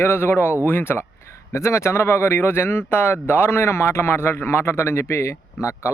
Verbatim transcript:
ఏ రోజు కూడా ఊహించాల. నిజంగా చంద్రబాబు గారు ఈరోజు ఎంత దారుణమైన మాటలు మాట్లాడ మాట్లాడతాడని చెప్పి నాకు